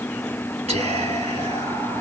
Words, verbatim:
Der